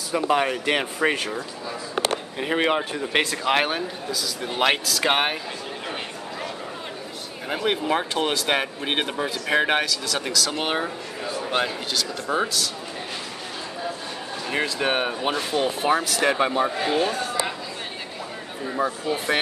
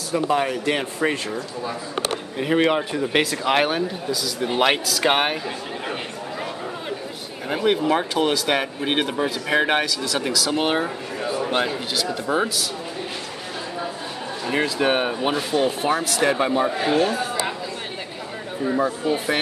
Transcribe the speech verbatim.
This is done by Dan Fraser. And here we are to the basic island. This is the light sky. And I believe Mark told us that when he did the Birds of Paradise, he did something similar, but he just put the birds. And here's the wonderful farmstead by Mark Poole. For you Mark Poole fans.